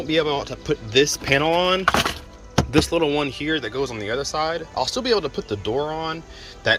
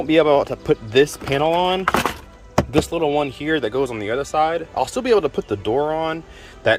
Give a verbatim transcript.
Be able to put this panel on, this little one here that goes on the other side. I'll still be able to put the door on that